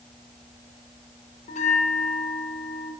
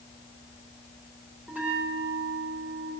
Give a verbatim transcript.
(no speech)